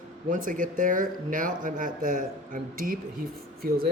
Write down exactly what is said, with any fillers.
Once I get there, now I'm at the, I'm deep, he feels it.